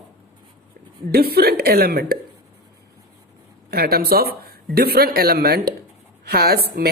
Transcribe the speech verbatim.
different element atoms of different element has